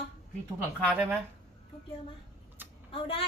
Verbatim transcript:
พี่ทุบหลังคาได้ไหมทุบเยอะไหมเอาได้